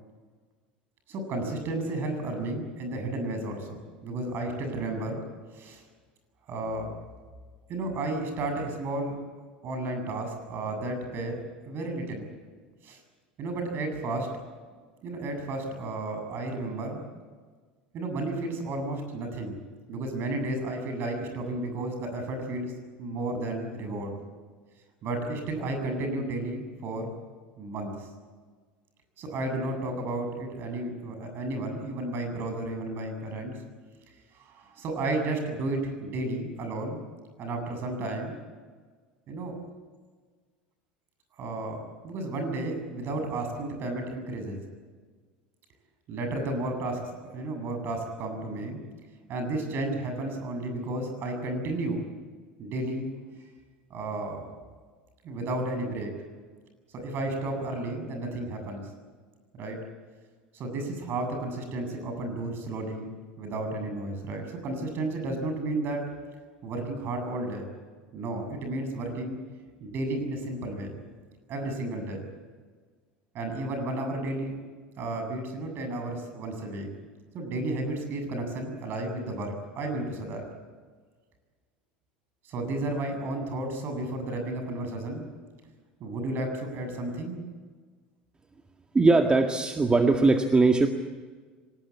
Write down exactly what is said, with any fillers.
So consistency help earning in the hidden ways also, because I still remember, uh, you know, I start a small online task uh, that pay very little, you know, but at first, you know, at first uh, I remember, you know, money feels almost nothing, because many days I feel like stopping because the effort feels more than reward. But still I continue daily for months. So I do not talk about it any anyone, even my brother, even my parents. So I just do it daily alone, and after some time, you know, uh, because one day without asking the payment increases. Later the more tasks, you know, more tasks come to me, and this change happens only because I continue daily uh, without any break. So if I stop early, then nothing happens, right? So this is how the consistency open doors slowly without any noise, right? So consistency does not mean that working hard all day. No, it means working daily in a simple way, every single day, and even one hour daily uh, beats you know ten hours once a week. So daily habits keep connection alive with the work. I will to say that. So these are my own thoughts. So before the wrapping up conversation, would you like to add something? Yeah, that's wonderful explanation.